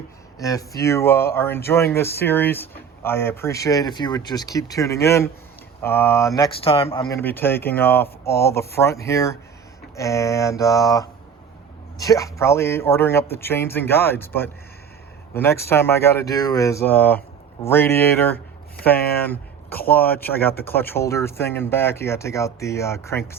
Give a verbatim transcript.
If you uh, are enjoying this series, I appreciate if you would just keep tuning in. Uh, next time, I'm going to be taking off all the front here, and uh, yeah, probably ordering up the chains and guides. But the next time I got to do is uh, radiator, fan, clutch. I got the clutch holder thing in back. You got to take out the uh, crank